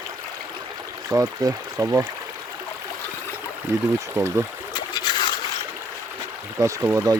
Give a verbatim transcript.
Saatte sabah yedi buçuk oldu. Birkaç kova daha